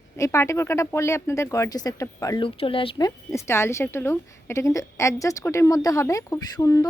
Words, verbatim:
এই পার্টি বোরকাটা পরলে আপনাদের গর্জিয়াস একটা লুক চলে আসবে, স্টাইলিশ একটা লুক। এটা কিন্তু অ্যাডজাস্ট কোটের মধ্যে হবে, খুব সুন্দর